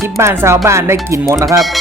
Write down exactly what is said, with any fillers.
ที่บ้านชาวบ้านได้กินหมดนะครับ